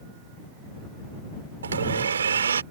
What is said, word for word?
(no speech)